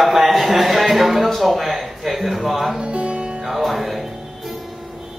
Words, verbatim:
กาแฟไม่ครับไม่ต้องชงไงเทเสร็จร้อนแล้วอร่อยเลย